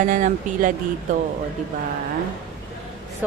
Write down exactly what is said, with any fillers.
na ng pila dito, o diba?